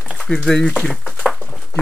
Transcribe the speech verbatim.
Bir de yük girip